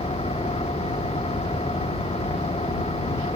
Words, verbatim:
(no speech)